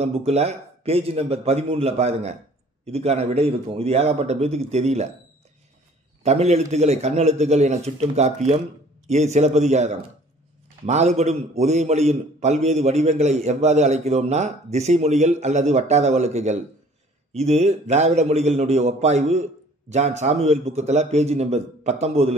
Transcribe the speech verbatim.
புக்கில் page number பதிமூணில் பாருங்கள், இதுக்கான விடை இருக்கும். இது ஏகப்பட்ட பேருக்கு தெரியல. தமிழ் எழுத்துக்களை கண்ணெழுத்துக்கள் என சுட்டும் காப்பியம் ஏ சிலப்பதிகாரம். மாறுபடும் ஒரே மொழியின் பல்வேறு வடிவங்களை எவ்வாறு அழைக்கிறோம்னா திசை மொழிகள் அல்லது வட்டார வழக்குகள். இது திராவிட மொழிகளினுடைய ஒப்பாய்வு ஜான் சாமுவேல் புக்கத்தில் பேஜ் நம்பர் பத்தொம்போதில்